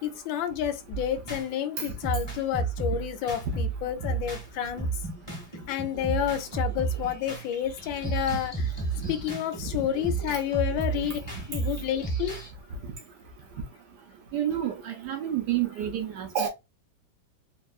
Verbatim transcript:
It's not just dates and names, it's also a stories of peoples and their triumphs and their struggles, what they faced. And uh, speaking of stories, have you ever read any good lately? You know, I haven't been reading as much